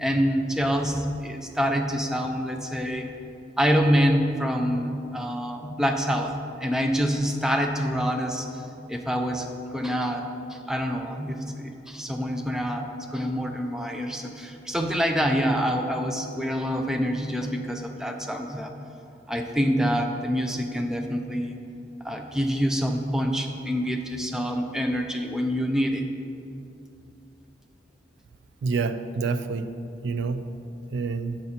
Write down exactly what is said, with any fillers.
and Chelsea started to sound, let's say, Iron Man from uh, Black Sabbath, and I just started to run as if I was gonna, I don't know, if, if someone is gonna is gonna murder me or, so, or something like that. Yeah, I, I was with a lot of energy just because of that song. So I think that the music can definitely uh, give you some punch and give you some energy when you need it. Yeah, definitely. You know, and